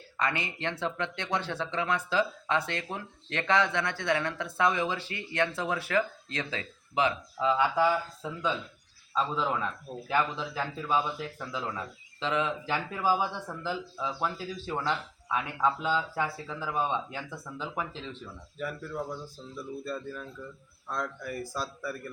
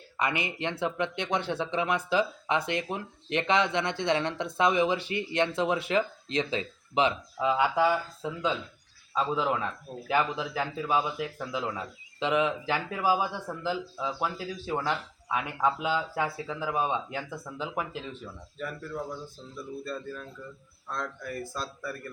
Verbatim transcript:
आणि यांचं प्रत्येक वर्षाचा क्रम असतं. असं एकूण एका जणाचे झाल्यानंतर सहाव्या वर्षी यांचं वर्ष येतंय. बर, आता संदल अगोदर होणार, त्या अगोदर जानपीर बाबाचा एक संदल होणार. तर जानपीर बाबाचा संदल कोणत्या दिवशी होणार आणि आपला शाह सिकंदर बाबा यांचा संदल कोणत्या दिवशी होणार? जानपीर बाबाचा संदल उद्या दिनांक आठ सात तारखेला